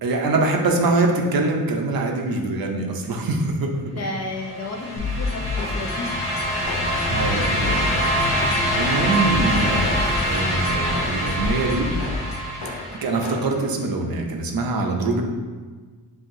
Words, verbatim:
هي أنا باحب أسمعها وهي بتتكلم كلام العادي مش بتغني أصلًا. ده ده واضح إن في خبرة مش لذيذة. آه، الأغنية دي ك أنا افتكرت اسم الأغنية، كان اسمها على دروب